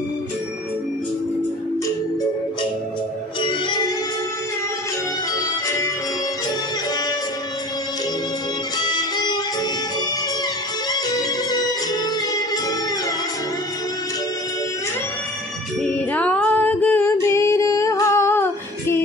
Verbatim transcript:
विराग